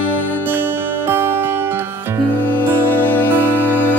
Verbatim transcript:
(no speech)